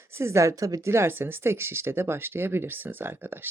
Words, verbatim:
Sizler tabii dilerseniz tek şişle de başlayabilirsiniz arkadaşlar.